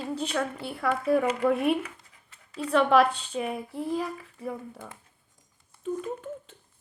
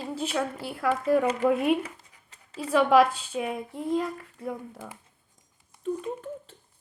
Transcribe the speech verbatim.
pięćdziesiąt gigahertzgodzin i zobaczcie, jak wygląda. Tu, tu, tu.